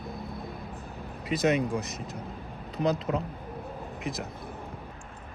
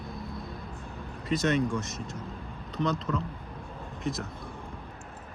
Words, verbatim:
피자인 것이죠. 토마토랑 피자.